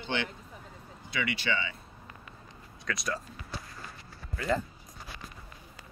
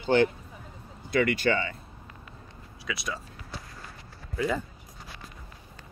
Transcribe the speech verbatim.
clip, Dirty Chai. It's good stuff. But yeah.